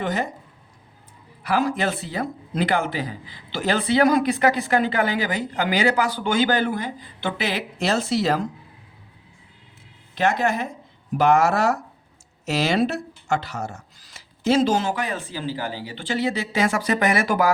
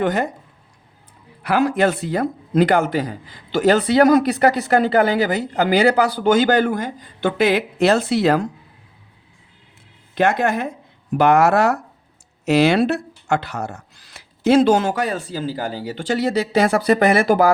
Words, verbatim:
जो है हम एलसीएम निकालते हैं। तो एलसीएम हम किसका किसका निकालेंगे भाई? अब मेरे पास तो दो ही वैल्यू हैं, तो टेक एलसीएम क्या क्या है, बारह एंड अठारह, इन दोनों का एलसीएम निकालेंगे। तो चलिए देखते हैं। सबसे पहले तो बारह